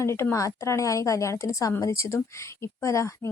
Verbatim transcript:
വേണ്ടിയിട്ട് മാത്രമാണ് ഞാൻ ഈ കല്യാണത്തിന് സമ്മതിച്ചതും ഇപ്പോൾ അതാ